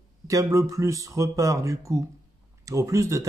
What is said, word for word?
Câble plus repart du coup au plus de